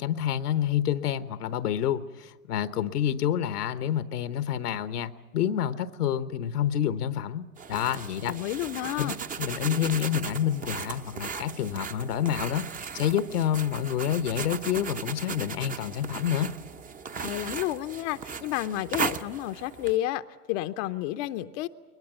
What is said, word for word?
chấm than á, ngay trên tem hoặc là bao bì luôn. Và cùng cái ghi chú là á, nếu mà tem nó phai màu nha, biến màu thất thường thì mình không sử dụng sản phẩm. Đó, vậy đó. Đồng ý luôn đó. Mình, mình in thêm những hình ảnh minh họa hoặc là các trường hợp mà đổi màu đó sẽ giúp cho mọi người á, dễ đối chiếu và cũng xác định an toàn sản phẩm nữa. Hay lắm luôn á nha. Nhưng mà ngoài cái hệ thống màu sắc đi á, thì bạn còn nghĩ ra những cái